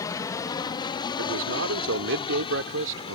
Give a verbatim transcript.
It was not until midday breakfast